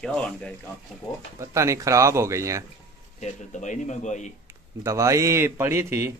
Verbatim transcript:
क्या हो गया आंखों को? पता नहीं, खराब हो गई हैं। फिर दवाई नहीं मंगवाई? दवाई पड़ी थी,